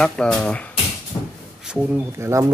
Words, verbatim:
Chắc là full một không năm luôn.